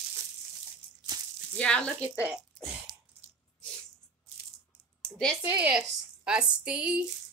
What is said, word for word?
Y'all look at that. This is a Steve